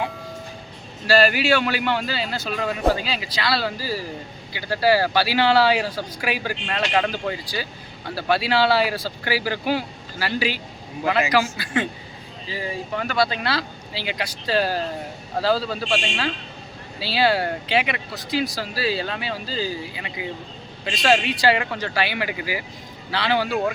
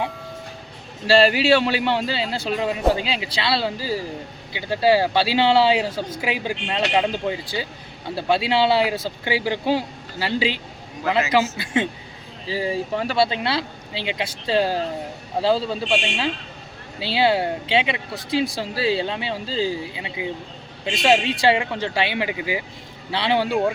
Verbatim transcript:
இந்த வீடியோ மூலிமா வந்து என்ன சொல்கிறவன்னு பார்த்தீங்கன்னா, எங்கள் சேனல் வந்து கிட்டத்தட்ட பதினாலாயிரம் சப்ஸ்கிரைபருக்கு மேலே கடந்து போயிடுச்சு. அந்த பதினாலாயிரம் சப்ஸ்கிரைபருக்கும் நன்றி, வணக்கம். இப்போ வந்து பார்த்தீங்கன்னா நீங்கள் கஷ்ட அதாவது வந்து பார்த்தீங்கன்னா நீங்கள் கேட்குற கொஸ்டின்ஸ் வந்து எல்லாமே வந்து எனக்கு பெருசாக ரீச் ஆகிற கொஞ்சம் டைம் எடுக்குது. நானும் வந்து ஒர்க்